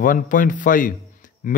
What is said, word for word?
one point five